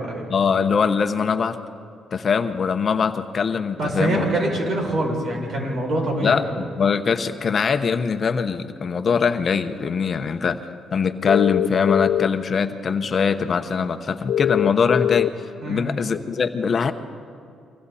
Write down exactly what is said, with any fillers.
اه اللي هو لازم انا ابعت، انت فاهم، ولما ابعت واتكلم، انت بس هي ما فاهم. كانتش كده خالص يعني، كان الموضوع طبيعي. لا ما كانش، كان عادي يا ابني، فاهم الموضوع رايح جاي، فاهمني يعني انت، احنا بنتكلم فاهم، انا اتكلم شويه تتكلم شويه، تبعت لي انا ابعت لك كده، الموضوع رايح جاي. من امم. زي زي العادي.